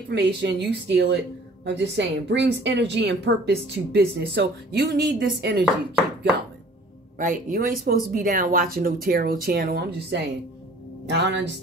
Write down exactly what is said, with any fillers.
information, you steal it. I'm just saying, brings energy and purpose to business. So you need this energy to keep going, right? You ain't supposed to be down watching no tarot channel. I'm just saying. I don't understand.